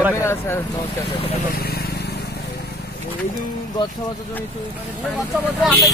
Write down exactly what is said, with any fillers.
ନମସ୍କାର। ଏଇ ଯୋଉ ଗଛ ଗଛ ଯୋଉ